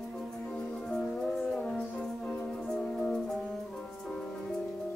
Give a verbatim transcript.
(no speech)